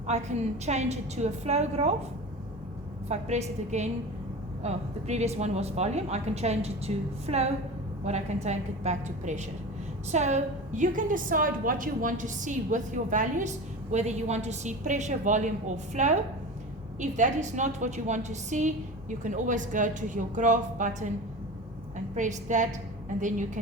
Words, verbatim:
I can change it to a flow graph. If I press it again, oh, the previous one was volume, I can change it to flow, or I can take it back to pressure. So you can decide what you want to see with your values, whether you want to see pressure, volume, or flow. If that is not what you want to see, you can always go to your graph button and press that, and then you can